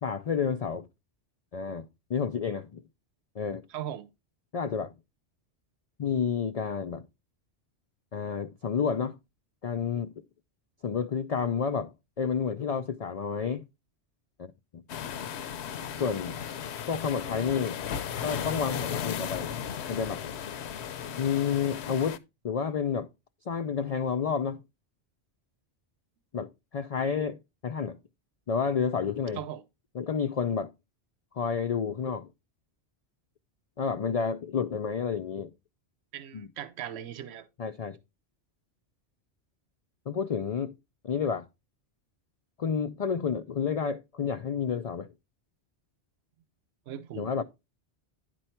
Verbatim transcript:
ฝากเพื่อนไดโนเสาร์อ่านี่ผมคิดเองนะเออครับผมก็อาจจะแบบมีการแบบอ่าสำรวจเนาะการสำรวจพฤติกรรมว่าแบบเออมันเหมือนที่เราศึกษามาไหมอ่ะส่วนพวกความปลอดภัยนี่ก็ต้องวางแผนรับมือต่อไปมันจะแบบมีอาวุธหรือว่าเป็นแบบสร้างเป็นกำแพงล้อมรอบเนาะแบบคล้ายๆไททันอ่ะแต่ว่าไดโนเสาร์อยู่ข้างในครับผมแล้วก็มีคนแบบคอยดูข้างนอกว่าแบบมันจะหลุดไปไหมอะไรอย่างนี้เป็นกักกันอะไรอย่างนี้ใช่ไหมครับใช่ใช่มาพูดถึงอันนี้ดีกว่าคุณถ้าเป็นคุณอ่ะคุณเลือกได้คุณอยากให้มีไดโนเสาร์ไหมเฮ้ยผมหรือว่าแบบ